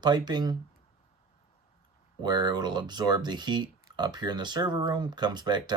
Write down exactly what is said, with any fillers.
piping where it will absorb the heat up here in the server room, comes back down